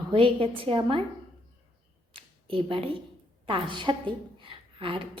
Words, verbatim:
হয়ে গেছে আমার। এবারে তার সাথে আর